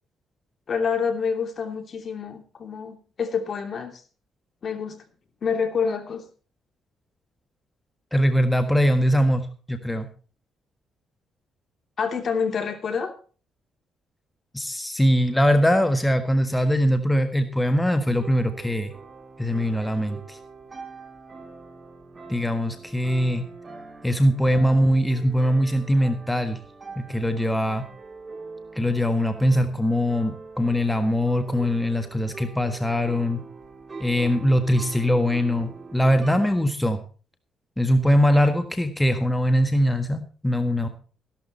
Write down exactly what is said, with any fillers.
pero la verdad me gusta muchísimo como este poema, es- me gusta, me recuerda cosas. Te recuerda por ahí a un desamor, yo creo. ¿A ti también te recuerda? Sí, la verdad, o sea, cuando estabas leyendo el, pro- el poema fue lo primero que, que se me vino a la mente. Digamos que es un poema muy, es un poema muy sentimental, eh, que lo lleva, que lo lleva a uno a pensar como, como en el amor, como en, en las cosas que pasaron, em, lo triste y lo bueno. La verdad me gustó. Es un poema largo que, que deja una buena enseñanza, una, una.